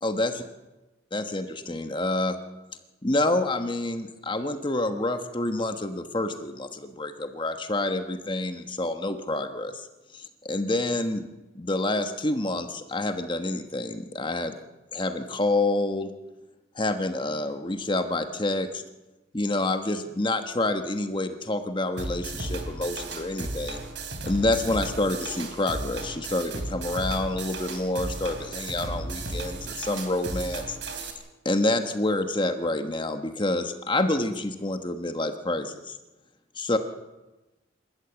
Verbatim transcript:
Oh, that's that's interesting. Uh, no, I mean, I went through a rough three months of the first three months of the breakup where I tried everything and saw no progress. And then the last two months, I haven't done anything. I have, haven't called, haven't uh, reached out by text. You know, I've just not tried it any way to talk about relationship, emotions, or anything. And that's when I started to see progress. She started to come around a little bit more, started to hang out on weekends, some romance. And that's where it's at right now because I believe she's going through a midlife crisis. So